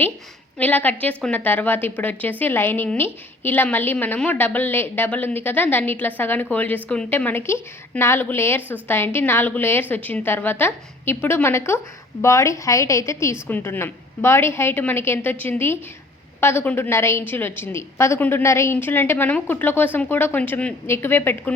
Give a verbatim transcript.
ఇలా కట్ చేసుకున్న తర్వాత ఇప్పుడు వచ్చేసి లైనింగ్ని ఇలా మళ్ళీ మనము డబల్ లే డబల్ ఉంది కదా, దాన్ని ఇట్లా సగానికి హోల్డ్ చేసుకుంటే మనకి నాలుగు లేయర్స్ వస్తాయండి. నాలుగు లేయర్స్ వచ్చిన తర్వాత ఇప్పుడు మనకు బాడీ హైట్ అయితే తీసుకుంటున్నాం. బాడీ హైట్ మనకి ఎంత వచ్చింది, పదకొండున్నర ఇంచులు వచ్చింది. పదకొండున్నర ఇంచులు అంటే మనము కుట్ల కోసం కూడా కొంచెం ఎక్కువే పెట్టుకుంటాం.